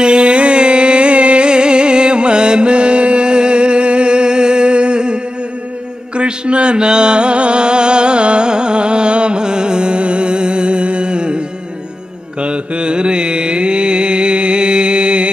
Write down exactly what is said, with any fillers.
मन कृष्ण नाम कह रे।